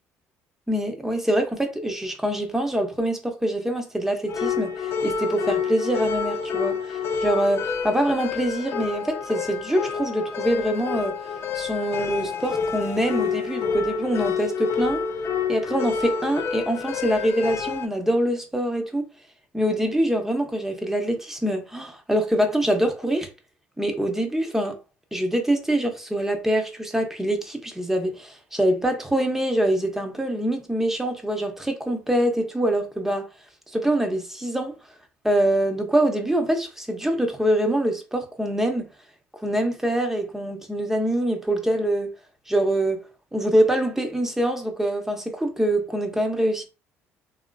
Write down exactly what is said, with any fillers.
Mais ouais, c'est vrai qu'en fait, j quand j'y pense, genre le premier sport que j'ai fait, moi, c'était de l'athlétisme et c'était pour faire plaisir à ma mère, tu vois? Genre, heu, enfin, pas vraiment plaisir, mais en fait, c'est c'est dur, je trouve, de trouver vraiment, heu, son le sport qu'on aime au début. Donc au début, on en teste plein et après on en fait un et enfin, c'est la révélation, on adore le sport et tout. Mais au début, genre vraiment quand j'avais fait de l'athlétisme, alors que maintenant j'adore courir, mais au début, enfin, je détestais genre saut à la perche, tout ça, puis l'équipe, je les avais j'avais pas trop aimé, genre ils étaient un peu limite méchants, tu vois? Genre très compète et tout, alors que, bah, s'il te plaît, on avait six ans. Heu, donc ouais, au début, en fait, je trouve que c'est dur de trouver vraiment le sport qu'on aime, qu'on aime faire et qu'on qui nous anime et pour lequel, heu, genre, heu, on voudrait pas louper une séance donc heu, enfin, c'est cool que qu'on ait quand même réussi.